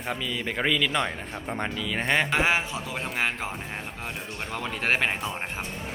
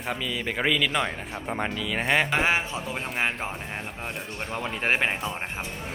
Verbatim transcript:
ครับมีเบเกอรี่นิดหน่อยนะครับประมาณนี้นะฮะขอตัวไปทำงานก่อนนะฮะแล้วก็เดี๋ยวดูกันว่าวันนี้จะได้ไปไหนต่อนะครับ